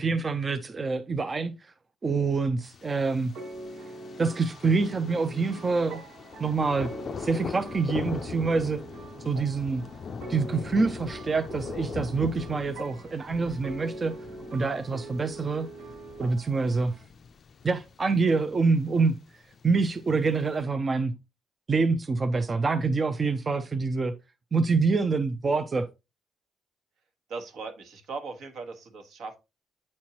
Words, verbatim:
jeden Fall mit äh, überein. Und ähm, das Gespräch hat mir auf jeden Fall nochmal sehr viel Kraft gegeben, beziehungsweise so diesen, dieses Gefühl verstärkt, dass ich das wirklich mal jetzt auch in Angriff nehmen möchte und da etwas verbessere oder beziehungsweise ja, angehe, um, um mich oder generell einfach mein Leben zu verbessern. Danke dir auf jeden Fall für diese motivierenden Worte. Das freut mich. Ich glaube auf jeden Fall, dass du das schaffst.